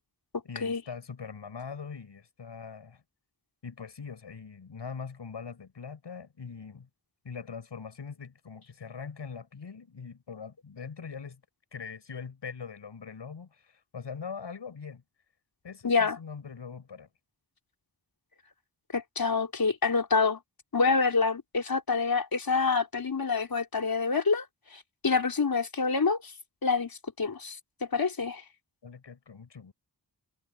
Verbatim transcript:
eh, Ok. está súper mamado y está, y pues sí, o sea, y nada más con balas de plata y, y la transformación es de que como que se arranca en la piel y por adentro ya les creció el pelo del hombre lobo. O sea, no, algo bien. Eso sí es Ya, un hombre lobo para mí. cachado, ok, anotado. Voy a verla. Esa tarea, esa peli me la dejo de tarea de verla. Y la próxima vez que hablemos, la discutimos. ¿Te parece? Dale, Kat, con mucho gusto.